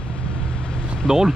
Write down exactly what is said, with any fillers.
โดน